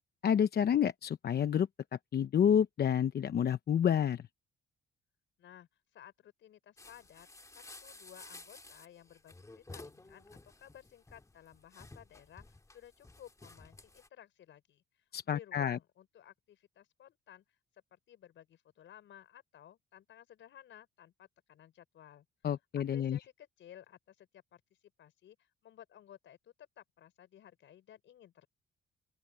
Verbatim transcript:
Ada cara nggak supaya grup tetap hidup dan tidak mudah bubar? Nah, saat rutinitas padat, satu dua anggota yang berbagi cerita ringan atau kabar singkat dalam bahasa daerah sudah cukup memancing interaksi lagi. Beri ruang Sepakat. untuk aktivitas spontan seperti berbagi foto lama atau tantangan sederhana tanpa tekanan jadwal. Oke deh. Apresiasi kecil atas setiap partisipasi membuat anggota itu tetap merasa dihargai dan ingin terlibat.